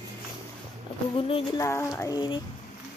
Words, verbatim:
Aku guna je lah air ni.